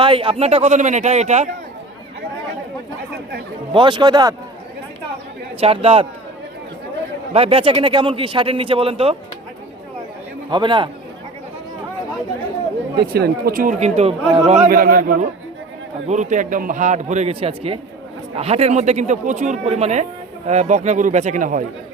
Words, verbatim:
ভাই আপনারটা কত নেবেন? এটা এটা বয়স কয় দাঁত? চার দাঁত। ভাই বেচা কিনা কেমন কি ষাটের নিচে বলেন তো? হবে না? দেখছিলেন প্রচুর কিন্তু রং বেরঙের গরু, গরুতে একদম হাট ভরে গেছে আজকে। হাটের মধ্যে কিন্তু প্রচুর পরিমাণে বকনা গরু বেচা কিনা হয়।